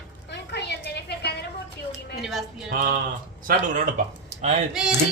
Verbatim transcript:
ਹਾਂ ਸਾਡੂ ਨਾ ਡੱਬਾ ਐ